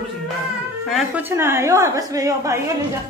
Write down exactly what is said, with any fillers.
कुछ ना है यो है बस वे यो भाई ले जा